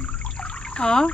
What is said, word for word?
Ja.